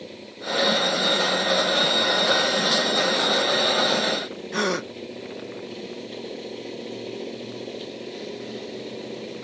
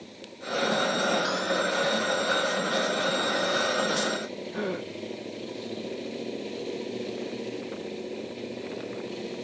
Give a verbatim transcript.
(no speech)